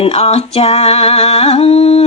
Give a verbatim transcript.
អស់ចា